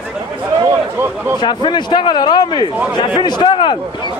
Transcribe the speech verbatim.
مش عارفين نشتغل يا رامي، مش عارفين نشتغل.